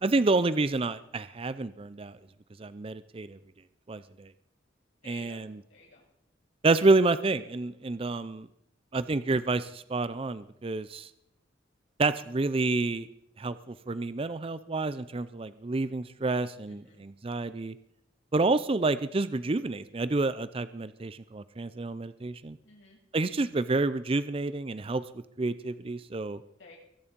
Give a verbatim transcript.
I think the only reason I I haven't burned out is because I meditate every day, twice a day, and There you go. that's really my thing, and and, um, I think your advice is spot on because that's really helpful for me mental health wise in terms of like relieving stress and Mhm. anxiety, but also like it just rejuvenates me. I do a, a type of meditation called transcendental meditation. Mhm. Like it's just ve- very rejuvenating and it helps with creativity. So